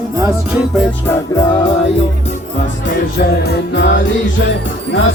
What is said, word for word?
na skrzypeczkach grają, pasterze na liże, na